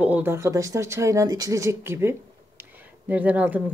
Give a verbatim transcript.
oldu arkadaşlar. Çayla içilecek gibi. Nereden aldığımı